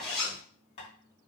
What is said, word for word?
(no speech)